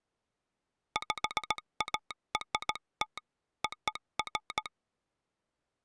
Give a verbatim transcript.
(no speech)